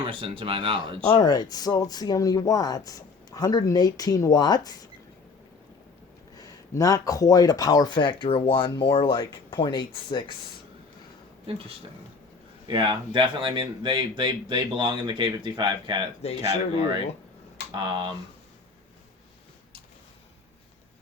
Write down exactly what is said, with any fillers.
Emerson, to my knowledge. All right, so let's see how many watts. one hundred eighteen watts. Not quite a power factor of one, more like zero point eight six. Interesting. Yeah, definitely. I mean, they, they, they belong in the K fifty-five cat- they category. Sure do. Um,